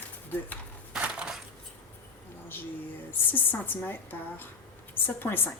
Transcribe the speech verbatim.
de... Alors, j'ai six centimètres par sept virgule cinq.